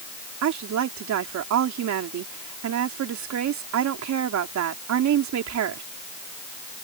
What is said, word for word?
I should like to die for all humanity, and as for disgrace, I don't care about that. Our names may perish.